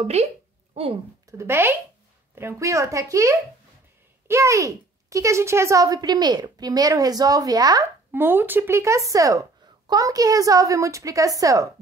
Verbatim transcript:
sobre um. Tudo bem? Tranquilo até aqui? E aí, o que, que a gente resolve primeiro? Primeiro resolve a multiplicação. Como que resolve multiplicação?